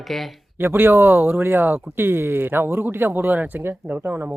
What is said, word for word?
Okay, எப்படியோ ஒரு வழியாக குட்டி நான் ஒரு குட்டி தான் போடுவேன்னு நினச்சேங்க. இந்த வட்டம் நம்ம